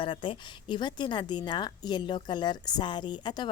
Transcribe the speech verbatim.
ಬರುತ್ತೆ. ಇವತ್ತಿನ ದಿನ ಯೆಲ್ಲೋ ಕಲರ್ ಸ್ಯಾರಿ ಅಥವಾ